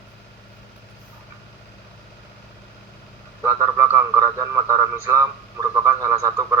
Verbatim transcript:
Latar belakang kerajaan Mataram Islam merupakan salah satu kerajaan